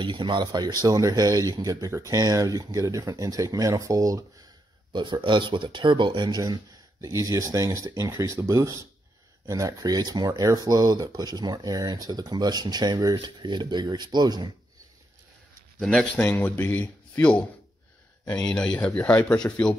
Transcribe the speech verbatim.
You can modify your cylinder head, you can get bigger cams, you can get a different intake manifold. But for us with a turbo engine, the easiest thing is to increase the boost, and that creates more airflow, that pushes more air into the combustion chamber to create a bigger explosion. The next thing would be fuel. And you know, you have your high pressure fuel